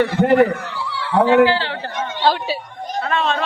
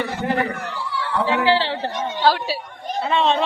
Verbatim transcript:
Out. ஆனா